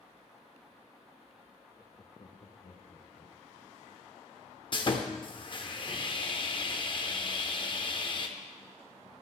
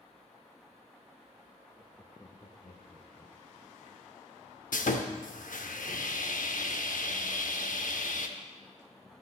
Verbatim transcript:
(no speech)